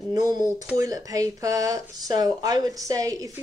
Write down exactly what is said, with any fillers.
normal toilet paper. So I would say if you